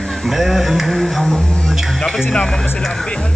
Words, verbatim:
Dapat sinama mo sila ang bihan.